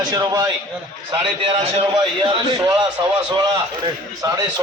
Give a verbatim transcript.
रुपये साडे तेराशे रुपये एक सोळा सव्वा सोळा साडे